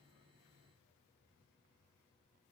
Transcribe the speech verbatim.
(no speech)